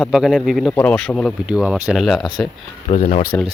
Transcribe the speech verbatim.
ছাদ বাগানের বিভিন্ন পরামর্শমূলক ভিডিও আমার চ্যানেলে আছে, প্রয়োজনে আমার চ্যানেলে